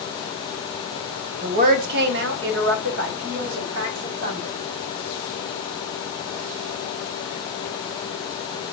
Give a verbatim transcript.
The words came out, interrupted by peals and cracks of thunder.